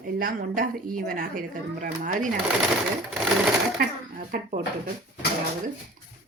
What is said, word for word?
எல்லாம் ஒன்றா ஈவனாக இருக்கிறதுங்கிற மாதிரி நான் கட் கட் போட்டுட்டு அதாவது